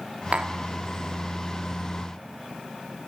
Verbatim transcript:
(no speech)